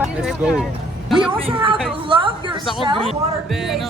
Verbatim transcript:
Let's go. We also have Love Yourself water P A